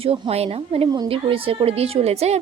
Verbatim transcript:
হয় না, মানে মন্দির পরিষ্কার করে দিয়ে চলে যায়।